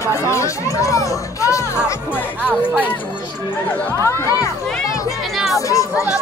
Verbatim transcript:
My song. I'll play. I'll play. And I'll